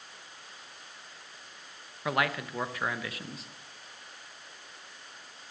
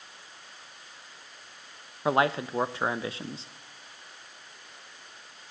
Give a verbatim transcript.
Her life had dwarfed her ambitions.